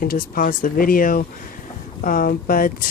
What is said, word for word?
and just pause the video. Um, but